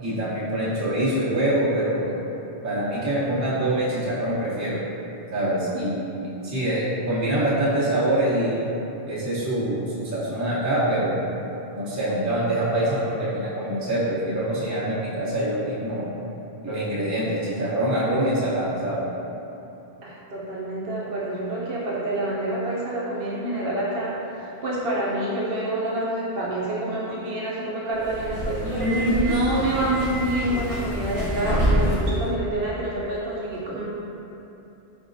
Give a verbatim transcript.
y también ponen chorizo y huevo, pero para mí que me pongan doble chicharrón prefiero, ¿sabes? Y, y sí, eh, combinan bastantes sabores y ese es su, su sazón acá, pero no sé, a mí la bandeja paisa no me termina de convencer, prefiero cocinarme en mi casa yo mismo los ingredientes, chicharrón, arroz y ensalada, ¿sabes? Totalmente de acuerdo. Yo creo que aparte de la bandeja paisa, la comida en general acá, pues para mí, yo que vengo de un lugar donde también se come muy bien, así como en Cartagena, pues no me va muy bien con la comida de acá y me gusta definitivamente no se puede conseguir como